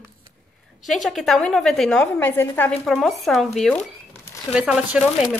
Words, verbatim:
Gente, aqui tá um real e noventa e nove centavos, mas ele tava em promoção, viu? Deixa eu ver se ela tirou mesmo.